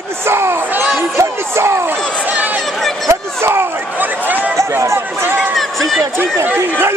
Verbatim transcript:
Head to side! Head to side! Head to side! Keep that, keep that, keep that.